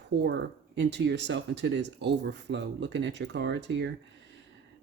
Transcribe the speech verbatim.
pour into yourself, into this overflow. Looking at your cards here.